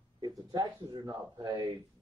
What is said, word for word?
If the taxes are not paid,